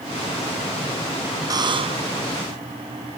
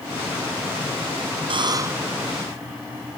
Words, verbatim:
(no speech)